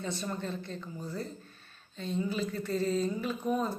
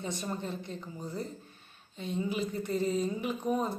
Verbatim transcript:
customer care கேட்கும்போது எங்களுக்கு தெரிய எங்களுக்கும் அது